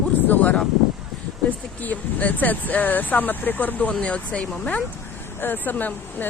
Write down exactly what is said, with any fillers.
курс долара. Ось такі, це саме прикордонний оцей момент, саме